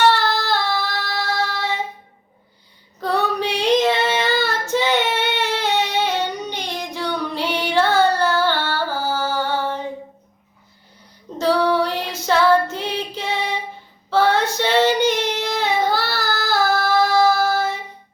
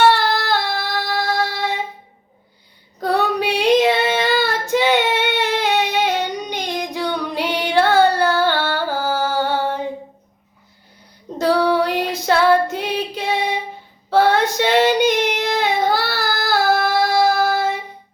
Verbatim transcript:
কমিয়ে আছেন নিজুম নিরালায়, দুই সাথীকে পাশে নিয়ে